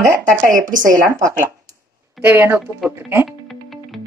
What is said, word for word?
தட்டை எப்படி செய்யலாம்னு பார்க்கலாம். தேவையான உப்பு போட்டிருக்கேன்.